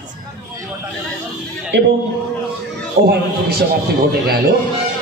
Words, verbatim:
এবং ওভার সমাপ্তি ঘটে গেল।